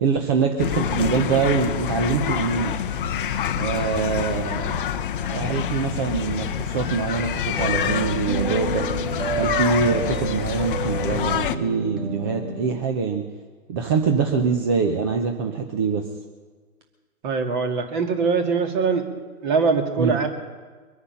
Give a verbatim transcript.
ايه اللي خلاك تدخل في المجال ده واتعلمت ايه؟ آه، هل في مثلا كورسات معينة بتاخدها على سبيل المجال ده؟ هل في كتب معينة في المجال ده؟ هل في فيديوهات أي حاجة يعني؟ دخلت الدخلة دي ازاي؟ أنا عايز أفهم الحتة دي بس. طيب هقول لك، انت دلوقتي مثلا لما بتكون عارف مم.